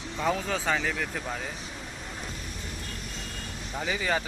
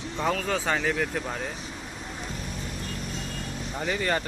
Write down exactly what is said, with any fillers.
ခေါင်းစွပ်ဆိုင်လေးပဲဖြစ်ပါတယ်ဒါလေးတွေက